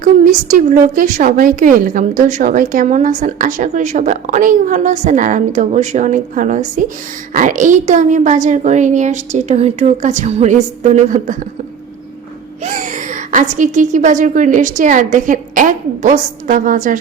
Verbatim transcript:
খুব মিষ্টি ব্লগে সবাইকে ওয়েলকাম। তো সবাই কেমন আছেন? আশা করি সবাই অনেক ভালো আছেন, আর আমি তো অবশ্যই অনেক ভালো আছি। আর এই তো আমি বাজার করে নিয়ে আসছি টমেটো, কাঁচামরিচ, ধনেপাতা। আজকে কি কি বাজার করে নিয়ে এসছি আর দেখেন, এক বস্তা বাজার